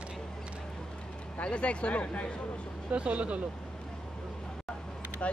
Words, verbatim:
tiger से एक solo तो सोलो सोलो